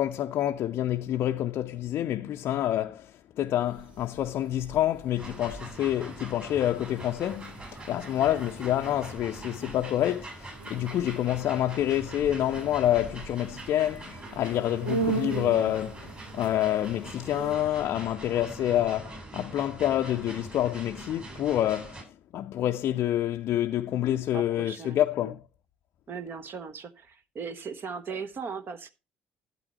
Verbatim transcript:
cinquante cinquante bien équilibré comme toi tu disais, mais plus un, euh, peut-être un, un soixante-dix trente, mais qui penchait, qui penchait euh, côté français. Et à ce moment-là, je me suis dit, ah non, c'est, c'est, c'est pas correct. Et du coup, j'ai commencé à m'intéresser énormément à la culture mexicaine, à lire beaucoup de livres euh, euh, mexicains, à m'intéresser à, à plein de périodes de l'histoire du Mexique pour, euh, pour essayer de, de, de combler ce, ce gap, quoi. Oui, bien sûr, bien sûr. Et c'est c'est intéressant hein, parce